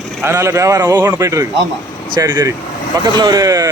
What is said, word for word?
அதனால வியாபாரம் ஓகோன்னு போயிட்டு இருக்கு. ஆமாம், சரி சரி. பக்கத்தில் ஒரு